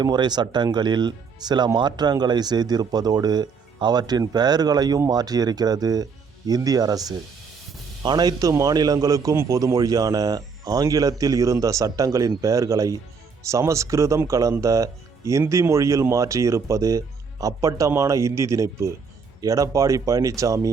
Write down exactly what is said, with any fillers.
நடைமுறை சட்டங்களில் சில மாற்றங்களை செய்திருப்பதோடு அவற்றின் பெயர்களையும் மாற்றியிருக்கிறது இந்திய அரசு. அனைத்து மாநிலங்களுக்கும் பொதுமொழியான ஆங்கிலத்தில் இருந்த சட்டங்களின் பெயர்களை சமஸ்கிருதம் கலந்த இந்தி மொழியில் மாற்றியிருப்பது அப்பட்டமான இந்தி திணிப்பு. எடப்பாடி பழனிசாமி